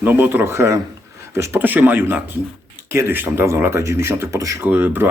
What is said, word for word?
No bo trochę, wiesz, po to się ma junaki. Kiedyś tam dawno, w latach dziewięćdziesiątych po to się brała